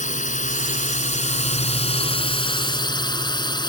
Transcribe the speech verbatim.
(no speech)